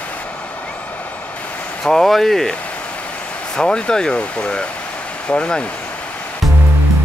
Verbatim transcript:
かわいい。触りたいけどこれ触れないんだ。